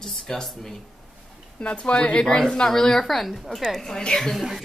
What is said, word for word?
disgust me. And that's why Adrian's not really our friend. Okay.